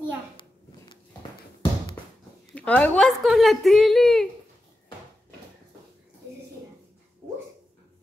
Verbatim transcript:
Ya. Aguas con la tele.